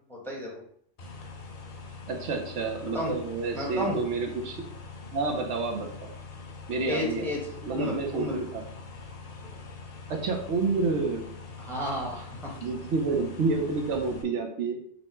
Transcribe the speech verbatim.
होता ही देखो। अच्छा अच्छा, मतलब वैसे तो मेरे कुछ, हाँ बताओ आप बताओ। मेरी एज एज मतलब उम्र। अच्छा उम्र, हाँ जितनी बढ़ती है उतनी कम होती जाती है।